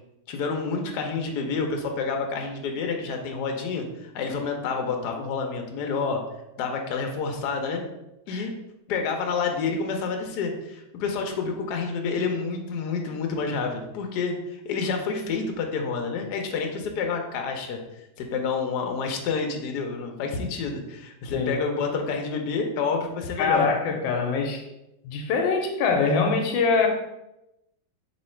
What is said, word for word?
Tiveram muitos carrinhos de bebê, o pessoal pegava carrinho de bebê, né, que já tem rodinha, aí eles aumentavam, botavam um rolamento melhor, dava aquela reforçada, né? E pegava na ladeira e começava a descer. O pessoal descobriu que o carrinho de bebê ele é muito, muito, muito mais rápido, porque ele já foi feito para ter roda, né? É diferente você pegar uma caixa, você pegar uma, uma estante, entendeu? Não faz sentido. Você Sim. pega e bota no carrinho de bebê, é óbvio que você vai. Caraca, cara, mas diferente, cara. Realmente é.